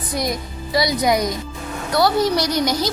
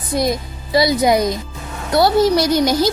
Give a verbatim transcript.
से टल जाए तो भी मेरी नहीं